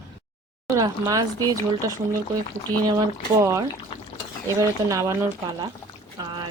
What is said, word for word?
মাছ দিয়ে ঝোলটা সুন্দর করে ফুটিয়ে নেওয়ার পর এবারে তো নামানোর পালা। আর